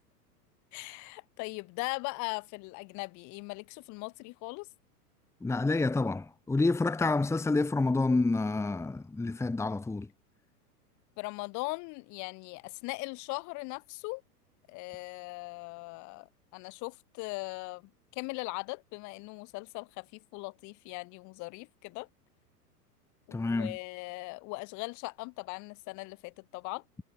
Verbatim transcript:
طيب ده بقى في الأجنبي، ايه مالكش في المصري خالص؟ لا ليا طبعا، وليه اتفرجت على مسلسل ايه في رمضان آه، اللي فات ده على طول. في رمضان يعني أثناء الشهر نفسه. آه، أنا شفت آه، كامل العدد، بما إنه مسلسل خفيف ولطيف يعني وظريف كده. و... تمام. وأشغال شقة متابعة من السنة اللي فاتت طبعا.